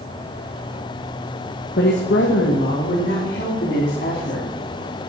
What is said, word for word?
But his brother-in-law would not help him in his effort.